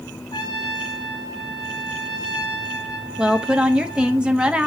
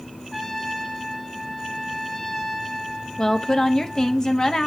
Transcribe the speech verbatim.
Well, put on your things and run out.